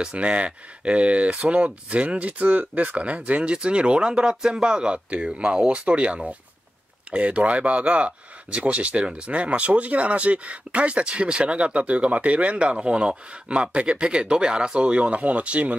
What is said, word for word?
ですね、えー、その前日ですかね、前日にローランド・ラッツェンバーガーっていう、まあ、オーストリアの、えー、ドライバーが事故死してるんですね。まあ、正直な話、大したチームじゃなかったというか、まあ、テールエンダーの方の、まあ、ペケ、ペケ、ドベ争うような方のチーム